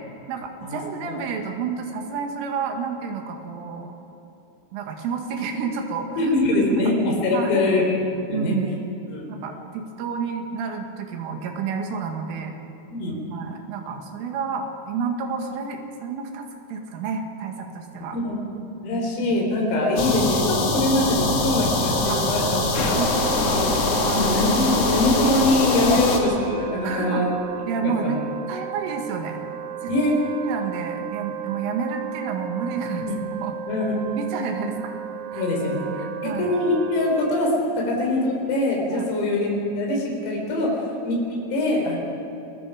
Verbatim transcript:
なんか全部全部入れると本当さすがにそれはなんていうのかこうなんか気持ち的にちょっとそうですね、見せられるよね。なんか適当になる時も逆にありそうなので、うん、はい、なんかそれが今のところそれでそれのふたつですかね、対策としては。らしい、なんかいいですね。それまでのことがいやもう絶対無理ですよね。絶対無理なんで、いやでもやめるっていうのはもう無理なんですよ。見ちゃうじゃないですか。そうですよね。逆にやることをさった方にとって、じゃあそういうレベルでしっかりと見て。